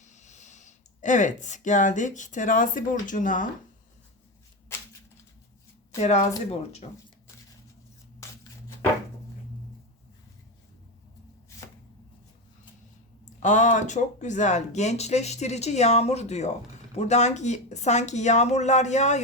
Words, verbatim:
Evet, geldik Terazi burcuna. Terazi burcu. Aa, çok güzel. Gençleştirici yağmur diyor. Buradan sanki yağmurlar yağıyor.